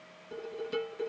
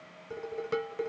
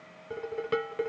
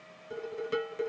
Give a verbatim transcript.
(no speech)